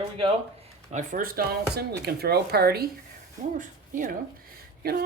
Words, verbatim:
There we go. My first Donaldson. We can throw a party. Oh, you know.